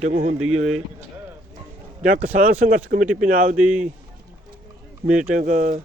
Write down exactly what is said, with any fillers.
ਹੁੰਦੀ ਹੋਵੇ ਜਾਂ ਕਿਸਾਨ ਸੰਘਰਸ਼ ਕਮੇਟੀ ਪੰਜਾਬ ਦੀ ਮੀਟਿੰਗ